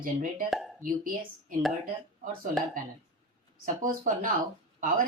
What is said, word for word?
generator, U P S, inverter or solar panel. Suppose for now power